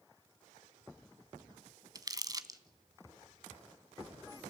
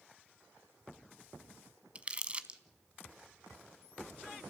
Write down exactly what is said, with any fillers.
Change